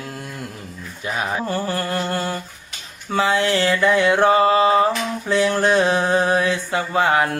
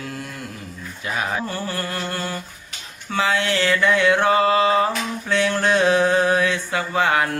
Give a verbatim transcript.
จะไม่ได้ร้องเพลงเลยสักวัน